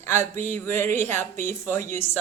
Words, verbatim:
I'll be very happy for you. So